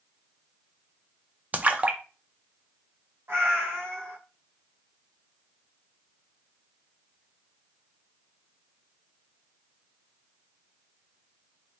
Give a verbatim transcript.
(no speech)